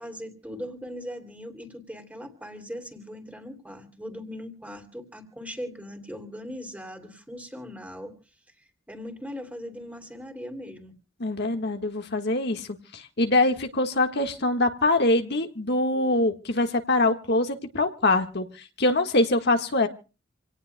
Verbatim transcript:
fazer tudo organizadinho e tu ter aquela paz, dizer assim, vou entrar num quarto, vou dormir num quarto aconchegante, organizado, funcional. É muito melhor fazer de marcenaria mesmo. É verdade, eu vou fazer isso. E daí ficou só a questão da parede do que vai separar o closet para o quarto, que eu não sei se eu faço ela.